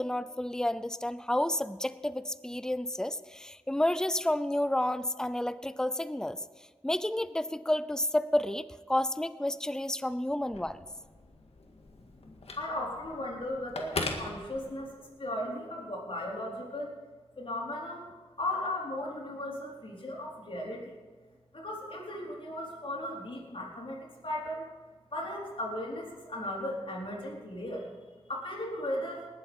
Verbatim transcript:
not fully understand how subjective experiences emerges from neurons and electrical signals, making it difficult to separate cosmic mysteries from human ones. I often wonder whether consciousness is purely a bi- biological phenomenon or a more universal feature of reality. Because if the universe follows deep mathematics pattern, perhaps awareness is another emergent layer, appearing whether